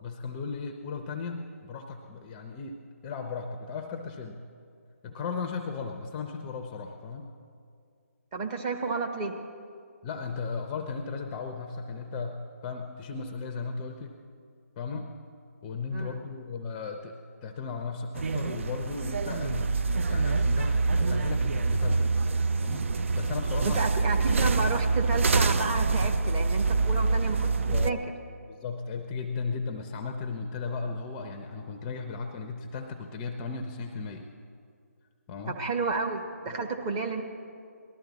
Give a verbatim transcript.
بس كان بيقول لي ايه اولى وثانيه براحتك، يعني ايه العب براحتك وتعالى في ثالثه شيل. القرار ده انا شايفه غلط بس انا مشيت وراه بصراحه. تمام. طب انت شايفه غلط ليه؟ لا انت غلط ان انت لازم تعود نفسك ان انت فاهم تشيل مسؤوليه زي ما انت قلتي، فاهمه؟ وان انت امم برضه آه، ت- تعتمد على نفسك اكتر، وبرضه ان انت تأهلك لثالثه. بس انا بصراحه انت اكيد اكيد لما رحت ثالثه بقى تعبت، لان انت في اولى وثانيه ما كنتش بتذاكر. بالظبط تعبت جدا جدا، بس عملت ريمونتادا بقى اللي هو يعني انا كنت ناجح بالعافيه. انا جيت في ثالثه كنت جايب ثمانية وتسعين في المية، طب فاهمه؟ حلو قوي، دخلت الكليه اللي